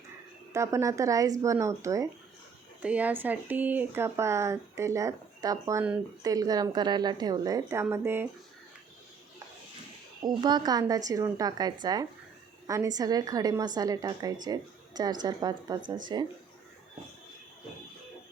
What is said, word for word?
तर आपण आता राईस बनवतो आहे. तर यासाठी एका पातेल्यात आपण तेल गरम करायला ठेवलं आहे. त्यामध्ये उभा कांदा चिरून टाकायचा आहे आणि सगळे खडे मसाले टाकायचे, चार चार पाच पाच असे.